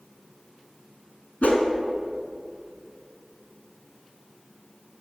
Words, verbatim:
(no speech)